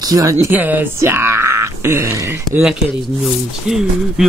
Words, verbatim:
Конечно! Lecker ist News.